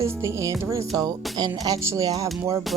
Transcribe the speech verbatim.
is the end result, and actually I have more